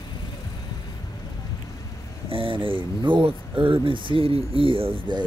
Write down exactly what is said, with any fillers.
And a North Urban City is that